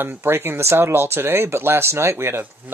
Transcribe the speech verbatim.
on breaking this out at all today, but last night we had a